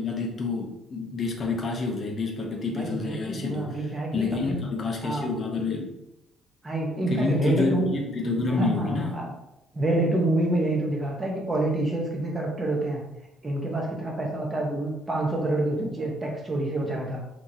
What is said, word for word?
अधिक तो देश का विकास ही हो जाए, देश प्रगति पे चल जाएगा इससे तो। लेकिन इनका विकास कैसे होगा अगर आई फिर इनफैक्ट इनकी जो हेयर टू नीयत थी तो गर्म नहीं होगी ना। रेड टू मूवी में यही तो दिखाता है कि पॉलिटिशियंस कितने करप्टेड होते हैं, इनके पास कितना पैसा होता है, पाँच सौ करोड़ की टैक्स चोरी से हो जाएगा।